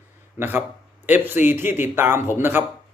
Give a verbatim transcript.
นะครับ เอฟ ซี ที่ติดตามผมนะครับ